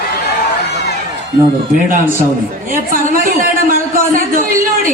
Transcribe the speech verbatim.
ನೋಡು ಬೇಡ ಅಂತವ್ರೆ. ಪರವಾಗಿಲ್ಲ ಮಲ್ಕೋ.